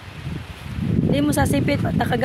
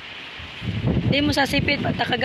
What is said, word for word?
Di mo sasipit, pagka